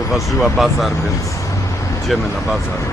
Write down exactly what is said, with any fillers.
Ważyła bazar, więc idziemy na bazar.